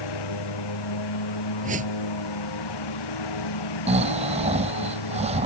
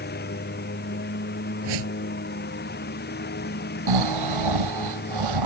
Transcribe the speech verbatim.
(no speech)